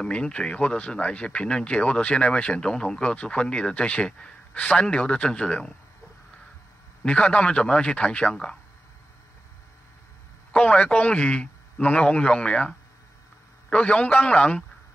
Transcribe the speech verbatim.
名嘴，或者是哪一些评论界，或者现在会选总统各自分立的这些三流的政治人物，你看他们怎么样去谈香港？讲来讲去，两个方向的啊。都香港人